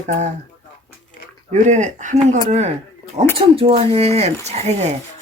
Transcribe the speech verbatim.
요리하는 거를 엄청 좋아해. 잘해.